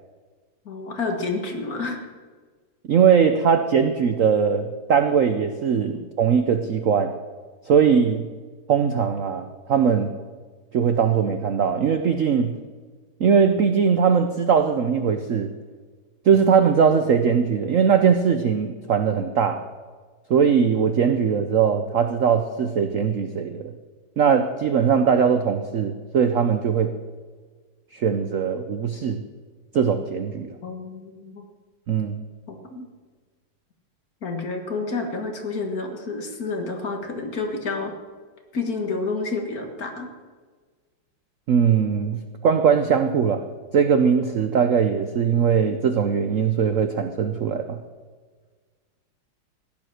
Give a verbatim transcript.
哦，还有检举吗？因为他检举的单位也是同一个机关，所以通常啊，他们就会当做没看到，因为毕竟，因为毕竟他们知道是怎么一回事，就是他们知道是谁检举的，因为那件事情传得很大，所以我检举了之后，他知道是谁检举谁的，那基本上大家都同事，所以他们就会选择无视这种检举啊。哦，嗯。好吧，感觉公家比较会出现这种事，私人的话可能就比较，毕竟流动性比较大。嗯，官官相护啦，这个名词大概也是因为这种原因，所以会产生出来吧。